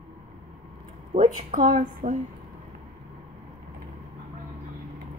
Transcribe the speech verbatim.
Which car for?